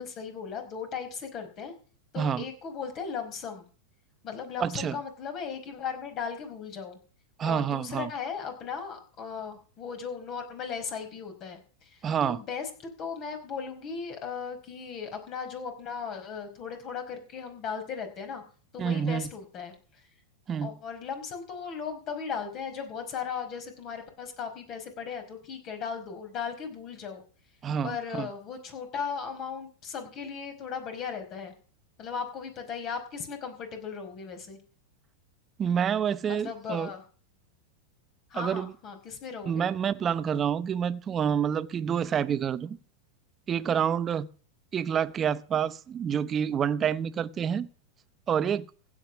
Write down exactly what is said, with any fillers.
तो सही बोला, दो टाइप से करते हैं। तो हाँ। एक को बोलते हैं लमसम, मतलब लमसम अच्छा। का मतलब है एक ही बार में डाल के भूल जाओ। हाँ और हाँ दूसरा हाँ है अपना अ, वो जो नॉर्मल एस आई पी होता है। तो हाँ बेस्ट तो मैं बोलूँगी अ, कि अपना जो अपना अ, थोड़े थोड़ा करके हम डालते रहते हैं ना, तो वही हम्म हम्म बेस्ट होता है। हम्म और लमसम तो लोग तभी डालते हैं जब बहुत सारा, जैसे तुम्हारे पास काफी पैसे पड़े हैं तो ठीक है डाल दो, डाल के भूल जाओ। हाँ पर हाँ अ, वो छोटा अमाउंट सबके लिए थोड़ा बढ़िया रहता है। मतलब आपको भी पता ही है, आप किस में कंफर्टेबल रहोगे वैसे? मैं वैसे मतलब अ, अ, हाँ अगर हाँ हाँ, किस में रहोगे? मैं मैं प्लान कर रहा हूँ कि मैं थो- अ, मतलब कि दो एस आई पी कर दूँ। एक अराउंड एक लाख के आसपास जो कि वन टाइम में करते हैं, और एक